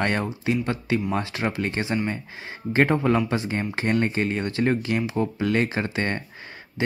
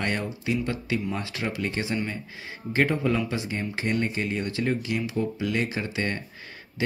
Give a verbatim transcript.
आया हो तीन पत्ती मास्टर एप्लीकेशन में गेट ऑफ ओलंपस गेम खेलने के लिए। तो चलिए गेम को प्ले करते हैं।